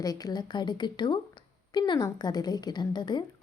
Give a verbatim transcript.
ഇതിലേക്കുള്ള കടുകിട്ടു. പിന്നെ നമുക്ക് അതിലേക്ക് ഇടേണ്ടത്